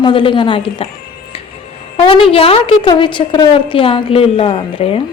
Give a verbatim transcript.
ಮೊದಲಿಗನಾಗಿದ್ದ. ಅವನಿಗೆ ಯಾಕೆ ಕವಿ ಚಕ್ರವರ್ತಿ ಆಗಲಿಲ್ಲ ಅಂದರೆ